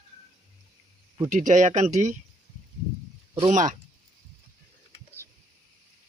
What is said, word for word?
budidayakan di rumah.